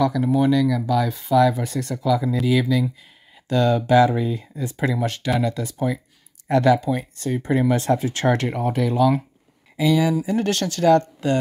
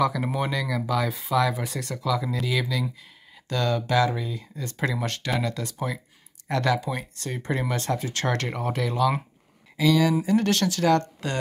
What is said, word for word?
o'clock in the morning, and by five or six o'clock in the evening, the battery is pretty much done at this point. At that point, so you pretty much have to charge it all day long. And in addition to that, the